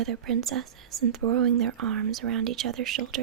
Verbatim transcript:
other princesses and throwing their arms around each other's shoulders.